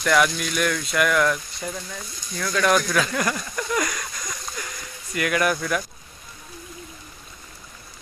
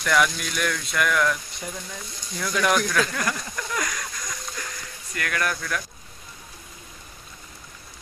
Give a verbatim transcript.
ते आदमी ले शायद शायद करना है सिंहगडावर फिरा सिंहगडावर फिरा